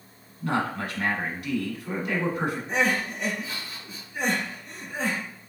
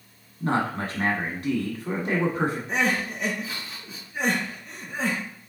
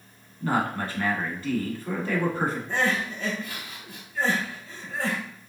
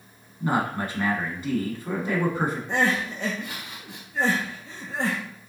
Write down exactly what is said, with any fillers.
Not much matter indeed, for they were perfect...